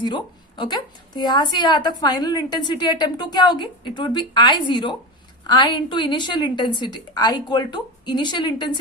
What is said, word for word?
Zero. Okay, तो यहां से यहां तक final intensity at M to क्या होगी? It would B I zero I into initial intensity, I equal to initial intensity